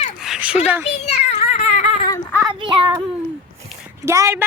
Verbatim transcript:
Şurada. Ablam. Ablam. Gel ben.